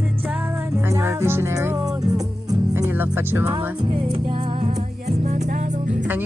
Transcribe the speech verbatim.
And you're a visionary. And you love Pachamama.